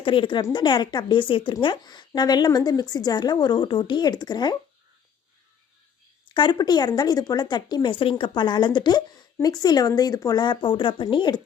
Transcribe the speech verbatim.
சர்க்கரை எடுக்கிற அப்படின்னா டைரெக்டாக அப்படியே சேர்த்துருங்க. நான் வெல்லம் வந்து மிக்ஸி ஜாரில் ஒரு ஓட்டு ஓட்டி எடுத்துக்கிறேன். கருப்பட்டியாக இருந்தால் இது போல் தட்டி மெஷரிங் கப்பால் அளந்துட்டு மிக்சியில் வந்து இது போல் பவுடராக பண்ணி எடுத்து